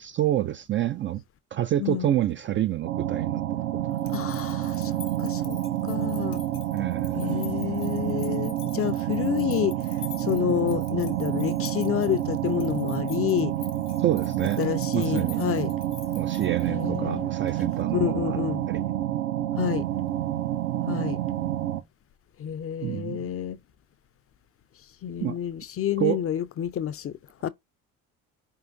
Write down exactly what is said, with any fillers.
そうですね。あの、風と共うん。に去りぬの舞台になったところとか。ああ、そっかそっか。えへえ。じゃあ古い、その、なんだろう、歴史のある建物もあり、そうですね。新しい、まさに、はい。もう シーエヌエヌ とか最先端のうんうものがあったり。んうん。はい。はい。うん。へえ。まあ、シーエヌエヌ、こ シーエヌエヌ はよく見てます。は